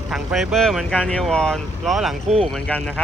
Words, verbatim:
ถังไฟเบอร์เหมือนกันเฮียวอนล้อหลังคู่เหมือนกันนะครับ